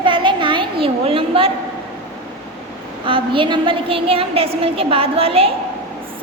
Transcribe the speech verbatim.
पहले नाइन, ये whole number. अब ये नंबर लिखेंगे हम डेसिमल के बाद वाले